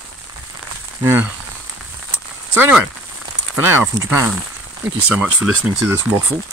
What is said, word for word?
Yeah. So anyway, for now from Japan, thank you so much for listening to this waffle.